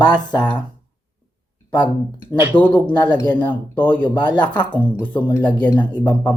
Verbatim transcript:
pasa, pag nadurog na, lagyan ng toyo. Bahala ka kung gusto mong lagyan ng ibang